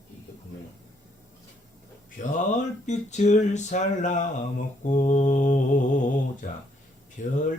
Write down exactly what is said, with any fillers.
이렇게 보면 별빛을 살라먹고 자 별